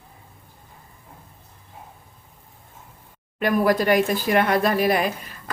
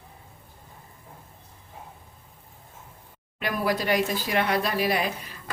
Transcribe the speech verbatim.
आपल्या मुगाच्या डाळीचा शिरा हा झालेला आहे.